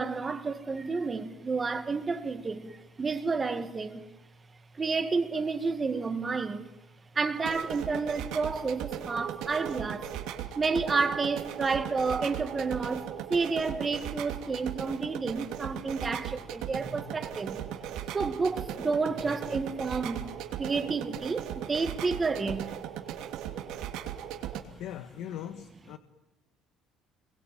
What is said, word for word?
are not just consuming, you are interpreting, visualizing, creating images in your mind, and that internal process sparks ideas. Many artists, writers, entrepreneurs say their breakthroughs came from reading something that shifted their perspective. So, books don't just inform creativity, they trigger it. Yeah, you know,